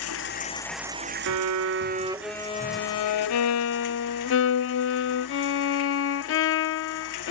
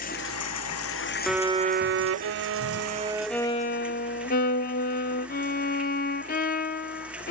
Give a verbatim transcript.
(no speech)